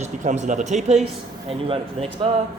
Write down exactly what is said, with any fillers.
just becomes another T-piece, and you run it to the next bar.